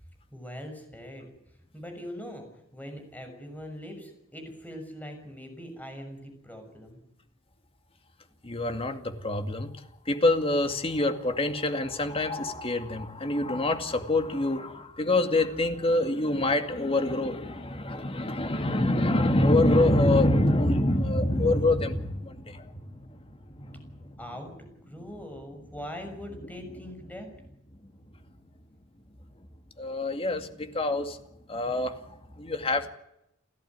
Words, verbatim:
Well said. But you know, when everyone leaves, it feels like maybe I am the problem. You are not the problem. People uh, see your potential and sometimes scare them, and you do not support you because they think uh, you might overgrow, overgrow, uh, uh, overgrow them one day. Outgrow? Why would they think that? Uh, yes, because uh, you have